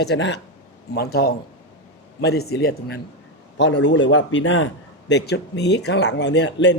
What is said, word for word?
ชนะหมอนทองไม่ได้ซีเรียสตรงนั้นเพราะเรารู้เลยว่าปีหน้าเด็กชุดนี้ข้างหลังเราเนี่ยเล่น